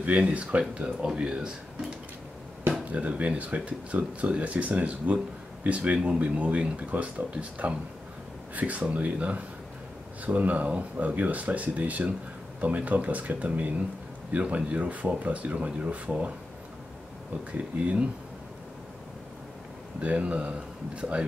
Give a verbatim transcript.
The vein is quite uh, obvious. That the vein is quite thick. So, so the assistant is good. This vein won't be moving because of this thumb fixed on it. Nah? So now I'll give a slight sedation. Domitor plus ketamine, zero point zero four plus zero point zero four. Okay, in. Then uh, this I